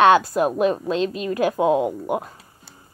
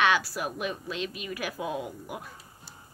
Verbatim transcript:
absolutely beautiful.